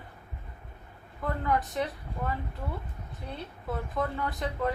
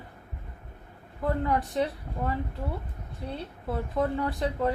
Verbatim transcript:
four নটসের one two three four four নটসের পরে